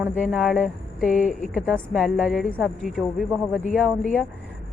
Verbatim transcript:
ਦੇ ਨਾਲ ਤੇ ਇੱਕ ਤਾਂ ਸਮੈਲ ਆ ਜਿਹੜੀ सब्जी 'ਚ ਉਹ भी बहुत वधिया आउंदी आ।